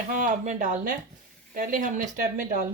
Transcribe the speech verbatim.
हाँ अब मैं डालना है, पहले हमने स्टेप में डालना